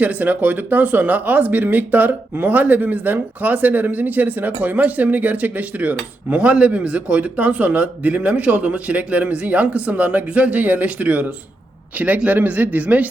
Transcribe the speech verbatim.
içerisine koyduktan sonra az bir miktar muhallebimizden kaselerimizin içerisine koyma işlemini gerçekleştiriyoruz. Muhallebimizi koyduktan sonra dilimlemiş olduğumuz çileklerimizi yan kısımlarına güzelce yerleştiriyoruz. Çileklerimizi dizme